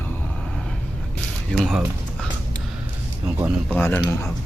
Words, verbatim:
Yung hub, yung kung anong pangalan ng hub.